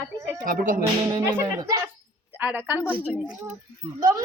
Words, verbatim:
అతిశేషం ఆడ కనబడుతుంది